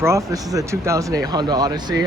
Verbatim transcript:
Bro, this is a two thousand eight Honda Odyssey.